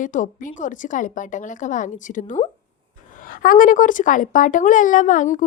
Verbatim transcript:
തൊപ്പിയും കുറച്ച് കളിപ്പാട്ടങ്ങളൊക്കെ വാങ്ങിച്ചിരുന്നു. അങ്ങനെ കുറച്ച് കളിപ്പാട്ടങ്ങളും എല്ലാം വാങ്ങി